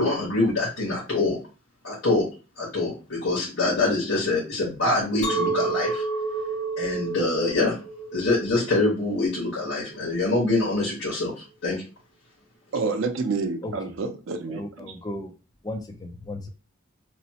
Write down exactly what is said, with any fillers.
don't agree with that thing at all, at all, at all, because that that is just a it's a bad way to look at life, and uh, yeah, it's just it's just terrible way to look at life, and you're not being honest with yourself. Thank you. Oh, let me Okay, answer. Let me I'll, I'll answer. go one second. One second.